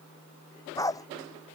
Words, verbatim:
(no speech)